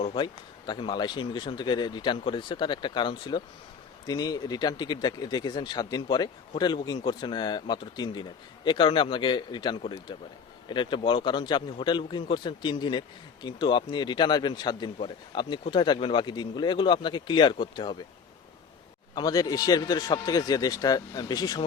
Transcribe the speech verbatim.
বড় ভাই তাকে মালয়েশিয়া ইমিগ্রেশন থেকে রিটার্ন করে দিচ্ছে। তার একটা কারণ ছিল, তিনি রিটার্ন টিকিট দেখেছেন সাত দিন পরে, হোটেল বুকিং করছেন মাত্র তিন দিনের, এ কারণে আপনাকে রিটার্ন করে দিতে পারে। এটা একটা বড় কারণ যে আপনি হোটেল বুকিং করছেন তিন দিনের, কিন্তু আপনি রিটার্ন আসবেন সাত দিন পরে, আপনি কোথায় থাকবেন বাকি দিনগুলো, এগুলো আপনাকে ক্লিয়ার করতে হবে। আমাদের এশিয়ার ভিতরে সব থেকে যে দেশটা বেশি